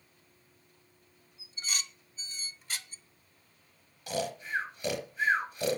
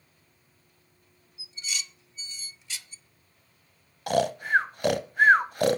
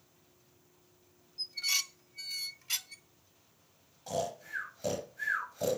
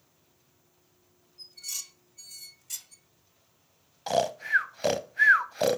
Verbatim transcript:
(no speech)